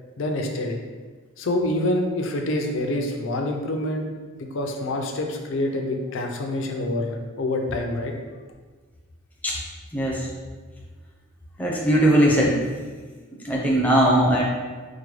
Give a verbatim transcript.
than yesterday. So even if it is very small improvement, because small steps create a big transformation over over time, right? Yes, that's beautifully said. I think now I